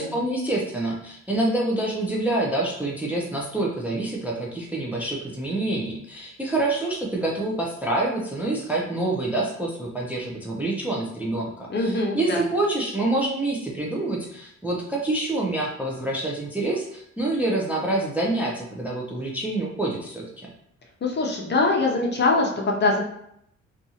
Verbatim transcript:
Вполне естественно. Иногда его даже удивляет, да, что интерес настолько зависит от каких-то небольших изменений. И хорошо, что ты готова подстраиваться, но и искать новые, да, способы поддерживать вовлеченность ребенка. Мгм, Если да. хочешь, мы можем вместе придумать, вот как еще мягко возвращать интерес, ну или разнообразить занятия, когда вот увлечение уходит все-таки. Ну слушай, да, я замечала, что когда